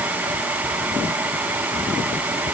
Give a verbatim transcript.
(no speech)